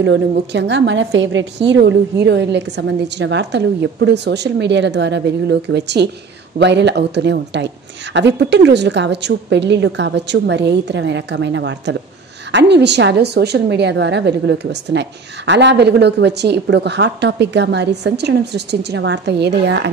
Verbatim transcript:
లోను ముఖ్యంగా మన ఫేవరెట్ హీరోలు హీరోయిన్లకు సంబంధించిన వార్తలు ఎప్పుడూ సోషల్ మీడియాల ద్వారా వెలుగులోకి వచ్చి వైరల్ అవుతూనే ఉంటాయి. అవి పుట్టినరోజులు కావచ్చు, పెళ్లిళ్ళు కావచ్చు, మరే ఇతర రకమైన వార్తలు, అన్ని విషయాలు సోషల్ మీడియా ద్వారా వెలుగులోకి వస్తున్నాయి. అలా వెలుగులోకి వచ్చి ఇప్పుడు ఒక హాట్ టాపిక్ గా మారి సంచలనం సృష్టించిన వార్త ఏదయ్యా